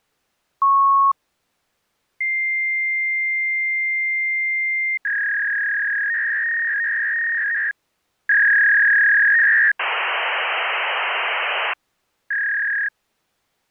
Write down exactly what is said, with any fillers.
(no speech)